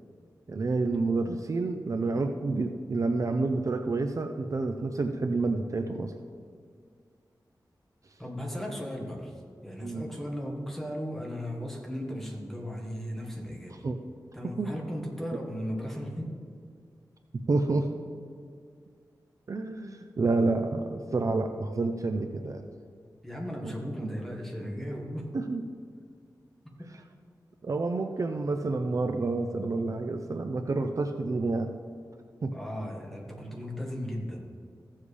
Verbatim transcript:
يعني هي المدرسين لما يعملوك لما يعملوك بطريقه كويسه انت نفسك بتحب الماده بتاعتهم اصلا. طب هسألك سؤال بقى، يعني هسألك سؤال لو ابوك سأله انا واثق ان انت مش هتجاوب عليه نفس الاجابه. تمام، هل كنت بتهرب من المدرسه؟ لا لا الصراحه لا، ما حصلتش قبل كده يعني. يا عم انا مش ابوك ما تقلقش هجاوب. هو ممكن مثلا مره مثلا ولا حاجه، بس أنا ما كررتهاش كتير يعني. اه يعني انت كنت ملتزم جدا.